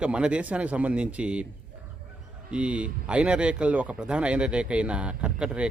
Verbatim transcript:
ఇక మన దేశానికి సంబంధించి ఈ అయిన రేఖల్లో ఒక ప్రధాన అయిన రేఖ అయిన కర్కట రేఖ